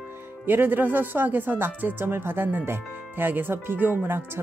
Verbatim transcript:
예를 들어서 수학에서 낙제점을 받았는데 대학에서 비교문학처럼